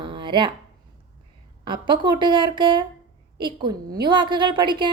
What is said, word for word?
ആര. അപ്പോൾ കൂട്ടുകാർക്ക് ഈ കുഞ്ഞു വാക്കുകൾ പഠിക്കാൻ